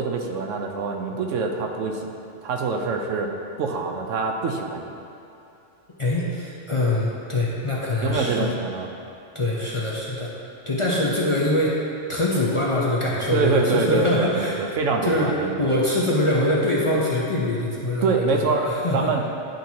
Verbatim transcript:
特别喜欢他的时候，你不觉得他不会喜，他做的事儿是不好的，他不喜欢你，哎，嗯，对，那可能有没有这种情是，况？对，是的，是的，对，但是这个因为很主观嘛，这个感受，对对对对对对对，非常主就是观，我是这么认为的，对方其实并不一定这么认为。对，没错儿，咱们